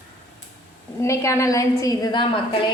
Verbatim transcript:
இன்றைக்கான லஞ்ச் இதுதான் மக்களே.